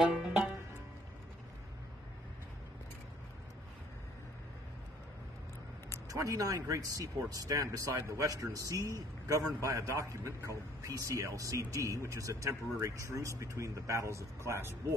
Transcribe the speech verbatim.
Twenty-nine great seaports stand beside the Western Sea, governed by a document called P C L C D, which is a temporary truce between the battles of class war.